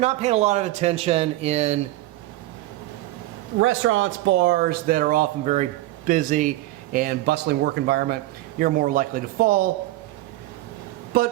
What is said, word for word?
not paying a lot of attention in restaurants, bars that are often very busy and bustling work environment, you're more likely to fall.